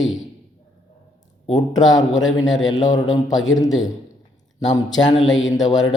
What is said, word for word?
உற்றார் உறவினர் எல்லோருடன் பகிர்ந்து நம் சேனலை இந்த வருடம்